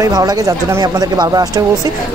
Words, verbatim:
ভালো লাগে, যার জন্য আমি আপনাদেরকে বারবার আসতে বলছি।